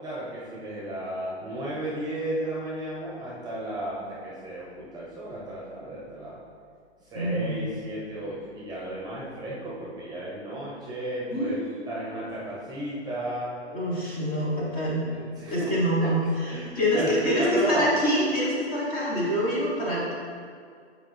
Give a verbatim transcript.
Claro que sí, desde las nueve diez de la mañana hasta, la, hasta que se oculta el sol, hasta la tarde, hasta las seis siete ocho. Y ya lo demás es fresco, porque ya es noche, puedes estar en una terracita. Ush, no, fatal. Es que no. Tienes que, tienes que estar aquí, tienes que estar acá donde yo vivo para